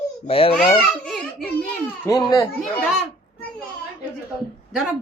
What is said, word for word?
ভাইয়া দাও নিম নিম নিম নে নিম ডাল